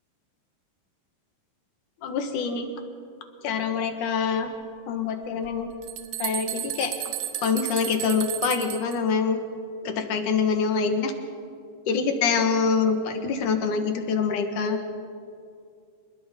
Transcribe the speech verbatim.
Bagus sih, cara mereka membuat film yang kayak jadi kayak kalau misalnya kita lupa gitu kan sama yang keterkaitan dengan yang lainnya, jadi kita yang lupa itu bisa nonton lagi tuh film mereka.